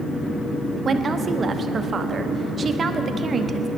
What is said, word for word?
When Elsie left her father, she found that the Carringtons